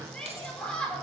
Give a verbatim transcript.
(no speech)